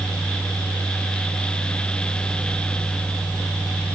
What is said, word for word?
(no speech)